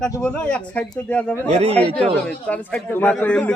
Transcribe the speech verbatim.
কাটবো না, এক সাইড তো দেওয়া যাবে, তোমার তো এমনি